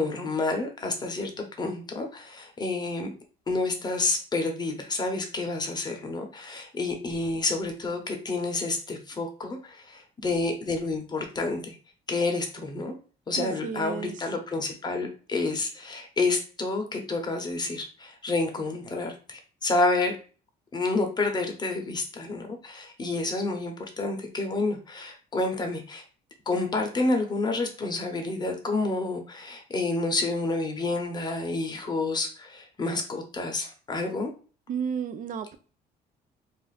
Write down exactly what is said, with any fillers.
normal hasta cierto punto, eh, no estás perdida, sabes qué vas a hacer, ¿no? Y y sobre todo que tienes este foco de de lo importante, que eres tú, ¿no? O sea, l Así ahorita es. lo principal es esto que tú acabas de decir, reencontrarte, saber no perderte de vista, ¿no? Y eso es muy importante, qué bueno. Cuéntame, ¿comparten alguna responsabilidad como, eh, no sé, una vivienda, hijos, mascotas, algo? Mm, no.